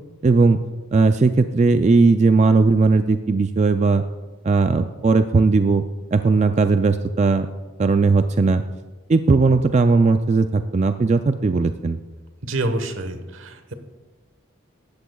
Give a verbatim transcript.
এবং আ সেক্ষেত্রে এই যে মান অভিমানের যে একটি বিষয় বা আ পরে ফোন দিব, এখন না কাজের ব্যস্ততা কারণে হচ্ছে না। এই প্রবণতাটা আমার মনে হচ্ছে যে থাকতো না। আপনি যথার্থই বলেছেন। জি, অবশ্যই। এ